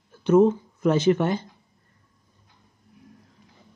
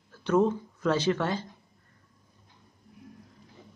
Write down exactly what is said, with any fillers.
through Flashify.